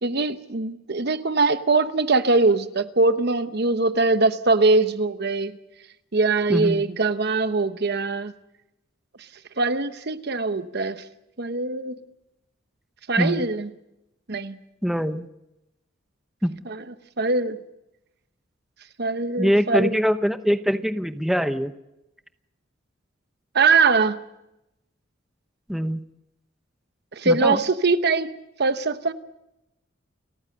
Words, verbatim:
क्योंकि देखो, मैं कोर्ट में क्या क्या यूज होता है, कोर्ट में यूज होता है दस्तावेज हो गए, या ये हम्म। गवाह हो गया। फल से क्या होता है? फल, हम्म। फाइल, नहीं। नहीं। फ- फल, फल, ये एक फल। तरीके का मेरा एक तरीके की विद्या है ये। आ हम्म। बताओ। Philosophy type, फलसफा।